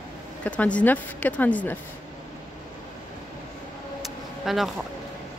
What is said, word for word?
quatre-vingt-dix-neuf quatre-vingt-dix-neuf. Alors